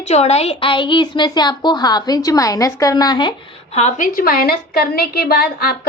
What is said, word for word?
चौड़ाई आएगी इसमें से आपको हाफ इंच माइनस करना है। हाफ इंच माइनस करने के बाद आपका